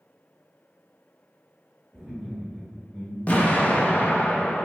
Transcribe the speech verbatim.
(no speech)